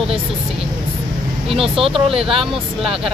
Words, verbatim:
de sus hijos. Y nosotros le damos la gracia.